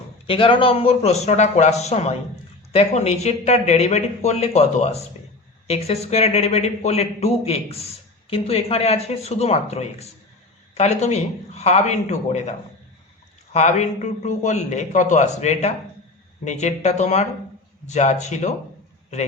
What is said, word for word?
এগারো নম্বর প্রশ্নটা করার সময় দেখো নিচেরটার ডেরিভেটিভ করলে কত আসবে। এক্স স্কোয়ারের ডেরিভেটিভ করলে টু এক্স, কিন্তু এখানে আছে শুধুমাত্র এক্স, তাহলে তুমি হাফ ইন্টু করে দাও। হাফ ইন্টু টু করলে কত আসবে? এটা নিচেরটা তোমার যা ছিল